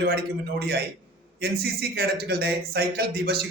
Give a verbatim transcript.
പരിപാടിക്ക് മുന്നോടിയായി N C C കേഡറ്റുകളുടെ cycle ദീപശിഖ